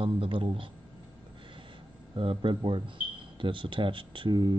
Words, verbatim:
on the little uh, breadboard that's attached to